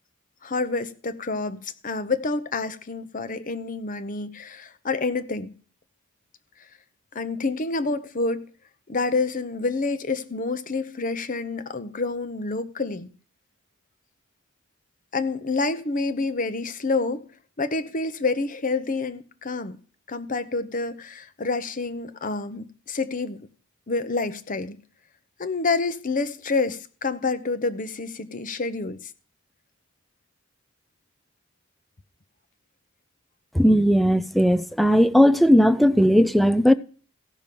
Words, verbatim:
harvest the crops uh, without asking for any money or anything. And thinking about food that is in village is mostly fresh and uh, grown locally. And life may be very slow, but it feels very healthy and calm compared to the rushing um, city wi- lifestyle. And there is less stress compared to the busy city schedules. Yes, yes. I also love the village life, but